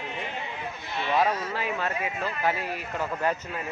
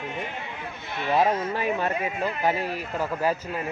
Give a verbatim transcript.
ఈ వారం ఉన్నాయి మార్కెట్లో, కానీ ఇక్కడ ఒక బ్యాచ్ ఉన్నాయి.